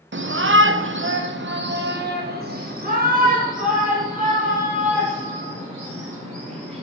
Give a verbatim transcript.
(no speech)